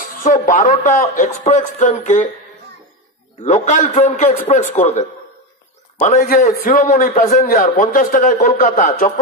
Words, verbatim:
so বারোটা express ট্রেনকে local ট্রেনকে express করে দেন, মানে এই যে শিরোমণি প্যাসেঞ্জার পঞ্চাশ টাকায় কলকাতা, চক্র